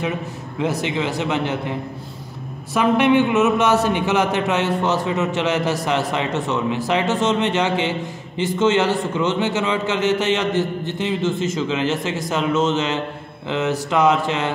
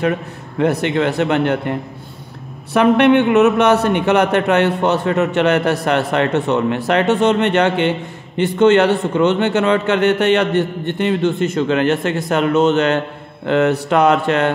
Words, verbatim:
वैसे के वैसे बन जाते हैं। समटाइम ये क्लोरोप्लास्ट से निकल आता है ट्राइस फॉस्फेट और चला जाता है साइटोसोल में। साइटोसोल में जाके इसको या तो सुक्रोज में कन्वर्ट कर देता है या जितनी भी दूसरी शुगर हैं जैसे कि सेलुलोज है, स्टार्च है,